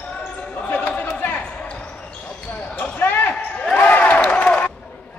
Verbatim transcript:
Dobrze, dobrze, dobrze! Dobrze! Dobrze!